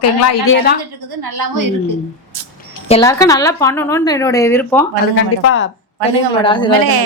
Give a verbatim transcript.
ஓகேங்களா? இதேதான் நல்லாவும் இருக்கு. எல்லாருக்கும் நல்லா பண்ணணும்னு என்னோட விருப்பம். அது கண்டிப்பா